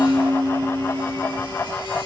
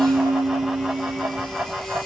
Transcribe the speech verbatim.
(no speech)